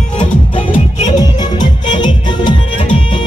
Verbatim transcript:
(no speech)